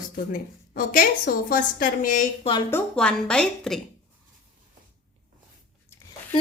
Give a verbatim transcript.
వస్తుంది. Okay, so first term A equal to one by three.